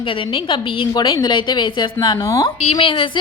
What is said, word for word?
కదండి. ఇంకా బియ్యం కూడా ఇందులో అయితే వేసేస్తున్నాను. బియ్యం వేసేసి